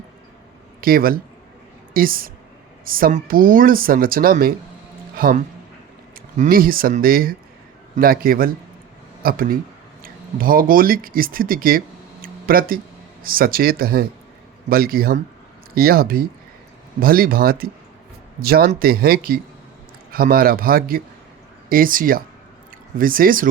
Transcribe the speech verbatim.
केवल इस संपूर्ण संरचना में हम निःसंदेह न केवल अपनी भौगोलिक स्थिति के प्रति सचेत हैं, बल्कि हम यह भी भली भांति जानते हैं कि हमारा भाग्य एशिया, विशेष रूप